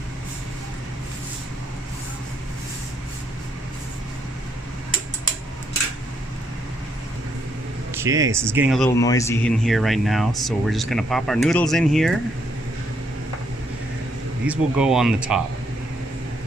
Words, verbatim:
Okay, this is getting a little noisy in here right now, so we're just gonna pop our noodles in here. These will go on the top.